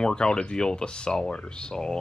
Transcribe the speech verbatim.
work out a deal with the seller, so